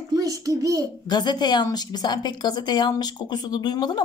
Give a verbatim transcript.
Yanmış gibi. Gazete yanmış gibi. Sen pek gazete yanmış kokusunu duymadın ama